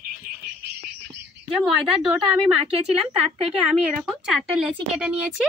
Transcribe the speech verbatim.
যে ময়দার ডোটা আমি মাখিয়েছিলাম তার থেকে আমি এরকম চারটে লেচি কেটে নিয়েছি।